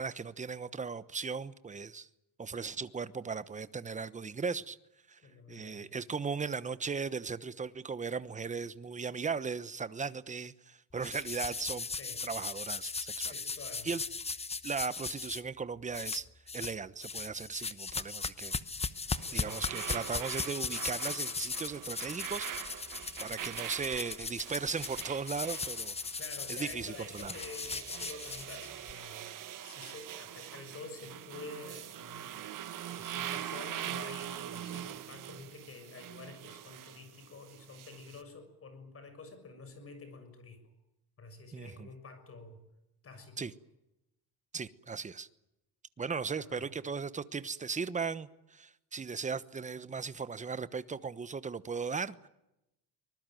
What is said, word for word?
las que no tienen otra opción, pues ofrece su cuerpo para poder tener algo de ingresos. Eh, es común en la noche del centro histórico ver a mujeres muy amigables saludándote, pero en realidad son sí. trabajadoras sexuales. Sí, y el, la prostitución en Colombia es, es legal, se puede hacer sin ningún problema, así que digamos que tratamos de ubicarlas en sitios estratégicos para que no se dispersen por todos lados, pero claro, es difícil controlar. Por un par de cosas, pero no se mete con el turismo, por así decirlo, es como un pacto tácito. Sí, sí, así es. Bueno, no sé, espero que todos estos tips te sirvan. Si deseas tener más información al respecto, con gusto te lo puedo dar.